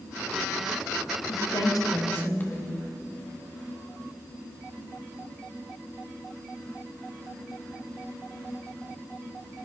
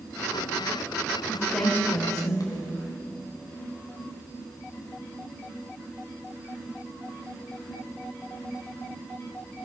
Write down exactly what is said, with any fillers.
Thank you, thank you. Same to you.